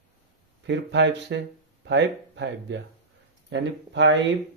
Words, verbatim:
फिर फाइव से five five गया, यानी फाइव